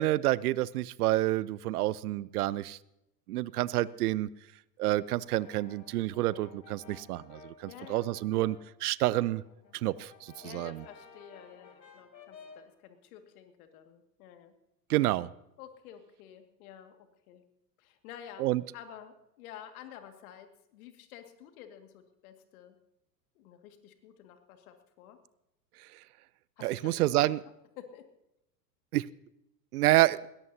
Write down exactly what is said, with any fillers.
Ne, da geht das nicht, weil du von außen gar nicht ne, du kannst halt den äh, kannst kein kein den Türen nicht runterdrücken, du kannst nichts machen. Also, du kannst von Ja, draußen hast du nur 'n starren Knopf ja, ja, sozusagen. verstehe. Ja, ja, klar. Kannst da ist keine Türklinke dann. Ja, ja. Genau. Okay, okay. Ja, okay. Na ja, Und aber ja, andererseits, wie stellst du dir denn so die beste 'ne richtig gute Nachbarschaft vor? ja, Hast du ich da muss ja so 'n sagen, ich na ja